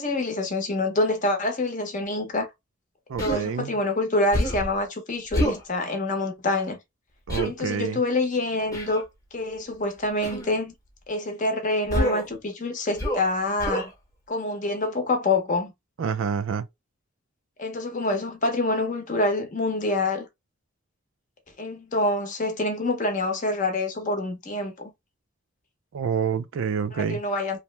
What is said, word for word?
civilización, sino donde estaba la civilización inca. Todo eso es Ok, patrimonio cultural y se llama Machu Picchu y está en una montaña. ok. Entonces yo estuve leyendo que supuestamente ese terreno de Machu Picchu se está como hundiendo poco a poco. Ajá, ajá. Entonces como eso es patrimonio cultural mundial, entonces tienen como planeado cerrar eso por un tiempo Ok, ok. para que no vayan